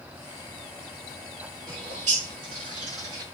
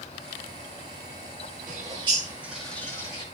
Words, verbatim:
(no speech)